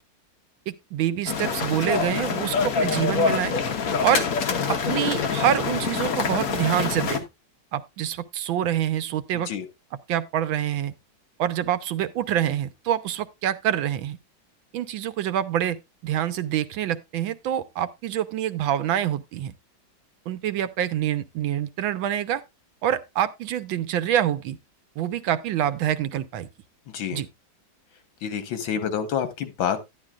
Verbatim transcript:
एक baby steps बोले गए हैं, वो उसको अपने जीवन में लाएँ और अपनी हर उन चीज़ों को बहुत ध्यान से दें। आप जिस वक़्त सो रहे हैं, सोते वक़्त जी, आप क्या पढ़ रहे हैं और जब आप सुबह उठ रहे हैं, तो आप उस वक़्त क्या कर रहे हैं? इन चीज़ों को जब आप बड़े ध्यान से देखने लगते हैं, तो आपकी जो अपनी एक भावनाएँ होती हैं, उन पे भी आपका एक नियन नियंत्रण बनेगा और आपकी जो एक दिनचर्या होगी, वो भी काफ़ी लाभदायक निकल पाएगी। जी। जी। जी, देखिए सही बताऊँ तो आपकी बात